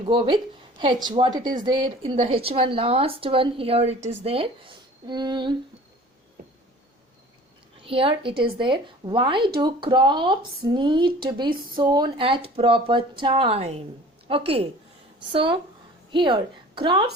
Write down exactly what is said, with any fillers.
Go with H. What it is there in the H one, last one, here it is there. Mm. Here it is there. Why do crops need to be sown at proper time? Okay. So here crops